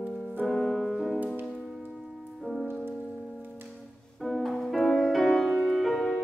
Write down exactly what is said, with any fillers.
(no speech)